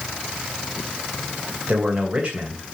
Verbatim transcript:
There were no rich men.